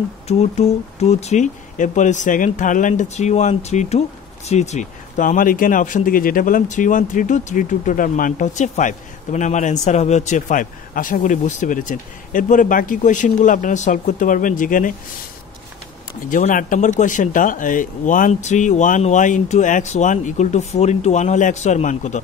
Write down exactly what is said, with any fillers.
to to to three एरपर second third लाइनटा three one three to three three तो आमार एखाने अपशन थेके जेटा पेलाम three one three to three to total मानटा होच्छे five तो माने आमार आंसर होबे होच्छे फाइव आशा करी बुझते पेरेछेन एरपरे बाकी कोয়েশ্চেনগুলো আপনারা সলভ করতে পারবেন যেখানে যেমন आठ नम्बर কোয়েশ্চেনটা one three one Y into x one equal to four into one হলে x এর মান কত